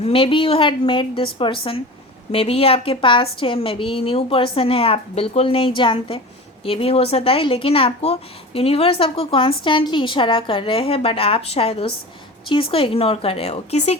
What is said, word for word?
May be you had met this person, may be ये आपके past है, may be new person है, आप बिल्कुल नहीं जानते, ये भी हो सकता है। लेकिन आपको यूनिवर्स आपको कॉन्स्टेंटली इशारा कर रहे हैं, बट आप शायद उस चीज़ को इग्नोर कर रहे हो। किसी